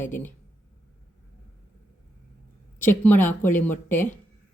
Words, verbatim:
ಇದ್ದೀನಿ. ಚೆಕ್ ಮಾಡಿ ಹಾಕ್ಕೊಳ್ಳಿ ಮೊಟ್ಟೆ.